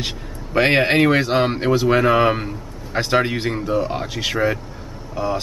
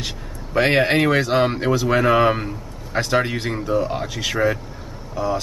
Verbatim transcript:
But yeah, anyways, um, it was when um I started using the Oxy Shred. Uh,